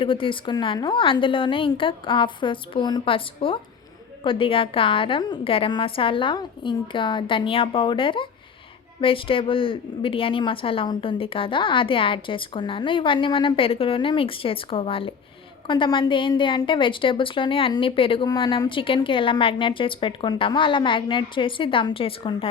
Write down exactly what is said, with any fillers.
పెరుగు తీసుకున్నాను. అందులోనే ఇంకా హాఫ్ స్పూన్ పసుపు, కొద్దిగా కారం, గరం మసాలా, ఇంకా ధనియా పౌడర్, వెజిటేబుల్ బిర్యానీ మసాలా ఉంటుంది కదా, అది యాడ్ చేసుకున్నాను. ఇవన్నీ మనం పెరుగులోనే మిక్స్ చేసుకోవాలి. కొంతమంది ఏంటి అంటే వెజిటేబుల్స్లోనే అన్ని పెరుగు మనం చికెన్కి ఎలా మ్యాగ్నేట్ చేసి పెట్టుకుంటామో అలా మ్యాగ్నేట్ చేసి దమ్ చేసుకుంటారు.